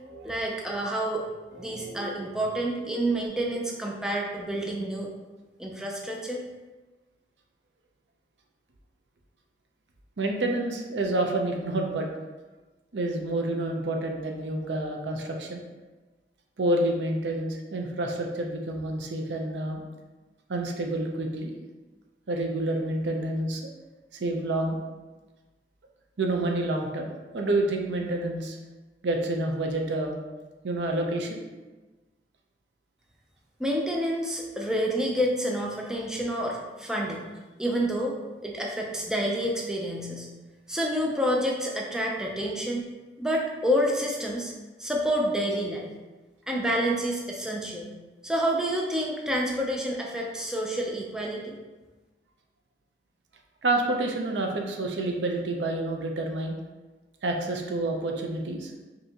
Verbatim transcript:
like uh, how these are important in maintenance compared to building new infrastructure. Maintenance is often ignored but is more you know important than new uh, construction. Poorly maintained infrastructure become unsafe and uh, unstable quickly. Regular maintenance save long you know money long term. Or do you think maintenance gets enough budget uh, you know allocation? Maintenance rarely gets enough attention or funding, even though it affects daily experiences. So, new projects attract attention, but old systems support daily life, and balance is essential. So, how do you think transportation affects social equality? Transportation will affect social equality by you know determining access to opportunities.